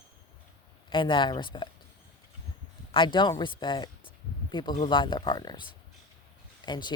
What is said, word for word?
and that I respect. I don't respect people who lie to their partners and cheat.